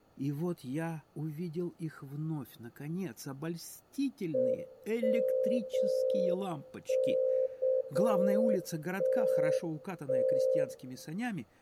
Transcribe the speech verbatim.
И вот я увидел их вновь, наконец, обольстительные электрические лампочки. Главная улица городка, хорошо укатанная крестьянскими санями,